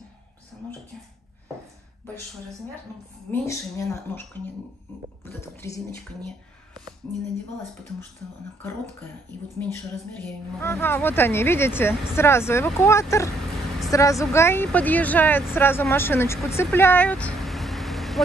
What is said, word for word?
Ножки. Большой размер. Ну, меньше мне на ножка не, вот эта вот резиночка не, не надевалась, потому что она короткая. И вот меньший размер я ее не могу. Ага, надеть. Вот они, видите, сразу эвакуатор, сразу ГАИ подъезжает, сразу машиночку цепляют.